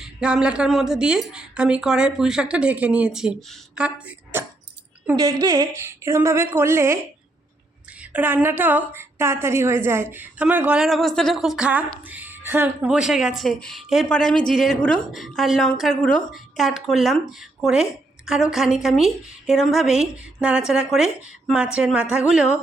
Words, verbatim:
গামলাটার মধ্যে দিয়ে আমি কড়াইয়ের পুঁই শাকটা ঢেকে নিয়েছি। আর দেখবে এরকমভাবে করলে রান্নাটাও তাড়াতাড়ি হয়ে যায়। আমার গলার অবস্থাটা খুব খারাপ বসে গেছে। এরপরে আমি জিরের গুঁড়ো আর লঙ্কার গুঁড়ো অ্যাড করলাম, করে আরও খানিক আমি এরমভাবেই নাড়াচাড়া করে মাছের মাথাগুলো